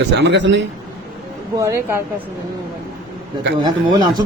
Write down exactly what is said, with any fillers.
আমার কাছে নেই, কার কাছে মোবাইল?